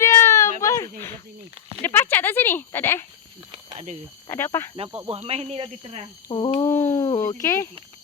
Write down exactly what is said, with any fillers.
Dia buah. Dia pacak tak sini? Tak ada eh? Tak ada. Tak ada apa? Nampak buah meh ni lagi terang. Oh, okey.